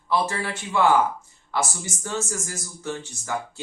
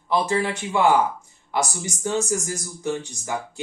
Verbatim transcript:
Alternativa A. As substâncias resultantes da